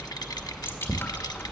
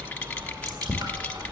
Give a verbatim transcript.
(no speech)